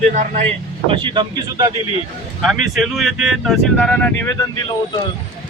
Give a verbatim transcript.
देणार नाही अशी धमकी सुद्धा दिली। आम्ही सेलू येथे तहसीलदारांना निवेदन दिलं होतं